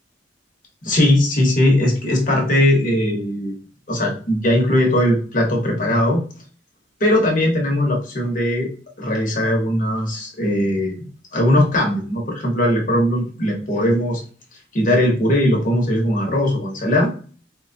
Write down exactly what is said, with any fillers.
Sí, sí, sí, es, es parte, eh, o sea, ya incluye todo el plato preparado, pero también tenemos la opción de realizar algunas, eh, algunos cambios, ¿no? Por ejemplo, le, por ejemplo, le podemos quitar el puré y lo podemos servir con arroz o con ensalada,